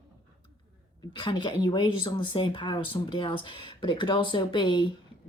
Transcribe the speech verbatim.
kind of getting your wages on the same par as somebody else, but it could also be